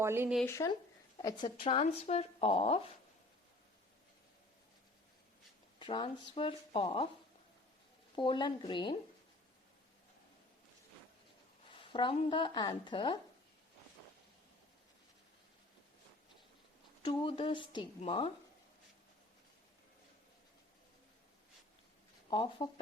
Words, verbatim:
pollination. It's a transfer of transfer of pollen grain from the anther to the stigma of a